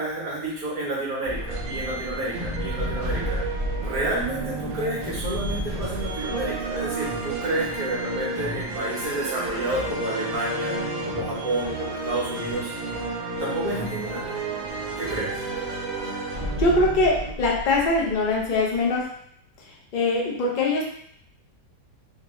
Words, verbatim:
has dicho en Latinoamérica, y en Latinoamérica, y en Latinoamérica. ¿Realmente tú crees que solamente pasa en Latinoamérica? Es decir, ¿tú crees que de repente en países desarrollados como Alemania, como Japón, como Estados Unidos, tampoco es ignorante? ¿Qué crees? Yo creo que la tasa de ignorancia es menor. Eh, porque ellos